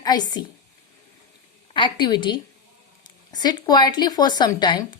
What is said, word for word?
I see. Activity. Sit quietly for some time